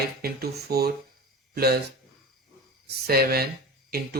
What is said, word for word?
five into four plus seven into